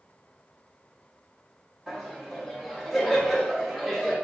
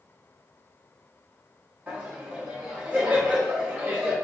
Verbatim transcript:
(no speech)